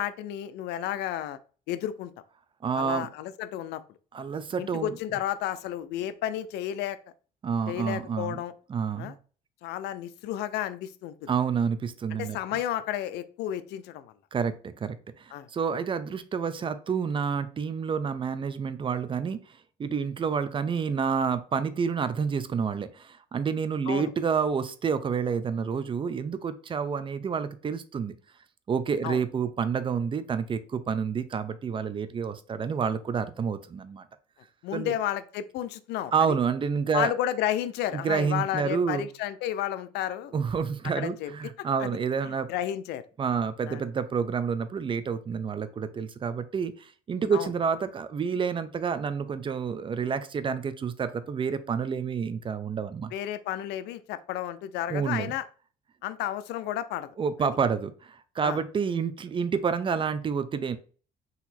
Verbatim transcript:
వాటిని నువ్వెలాగా ఎదుర్కుంటావు? అలా ఆహ్, అలసట ఉన్నప్పుడు. అలసట ఉ ఇంటికొచ్చిన తర్వాత అసలు ఏ పని చేయలేక ఆ! ఆ! ఆ! చేయలేకపోవడం. ఆ! ఆ! చాలా నిస్పృహగా అనిపిస్తూ ఉంటుంది. అవును. అంటే అనిపిస్తుందండి. సమయం అక్కడ ఎక్కువ వెచ్చించడం వల్ల. కరెక్టే. కరెక్టే. ఆ! సో, అయితే అదృష్టవశాత్తు నా టీమ్‌లో నా మేనేజ్మెంట్ వాళ్ళు కానీ, ఇటు ఇంట్లో వాళ్ళు కానీ నా పనితీరుని అర్థం చేసుకున్న వాళ్ళే. అంటే నేను అవును. లేట్‌గా వస్తే ఒకవేళ ఏదన్నా రోజు ఎందుకొచ్చావు అనేది వాళ్ళకి తెలుస్తుంది. ఓకే. అవును. రేపు పండగ ఉంది. తనకి ఎక్కువ పనుంది. కాబట్టి ఇవాళ లేట్‌గే వస్తాడని వాళ్ళకి కూడా అర్థమవుతుందనమాట. అది. సో, ముందే నే వాళ్ళకి చెప్పి ఉంచుతున్నాం అది. అవును. అంటే ఇంకా వాళ్ళు కూడా గ్రహించారు. ఆహా! ఇవాళ గ్రహించారు. రేపు పరీక్ష అంటే ఇవాళ ఉంటారు ఉంటారు. అక్కడని చెప్పి అవును. అది ఏదైనా గ్రహించారు. ఆ! పెద్ద ఆ! పెద్ద ప్రోగ్రామ్‌లున్నప్పుడు లేట్ అవుతుందని వాళ్ళకి కూడా తెలుసు కాబట్టి, ఇంటికొచ్చిన అవును. తర్వాత క వీలైనంతగా నన్ను కొంచెం రిలాక్స్ చేయడానికే చూస్తారు తప్ప, వేరే పనులేమి ఇంకా ఉండవనమాట. వేరే పనులేవి చెప్పడం అంటూ జరగదు. ఉండదు. అయినా అంత అవసరం కూడా పడదు. ఓ ప అది. పడదు. ఆ! కాబట్టి ఇంట్ల్ ఇంటి పరంగా అలాంటి ఒత్తిడి